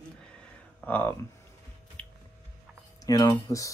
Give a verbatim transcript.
Um, you know, this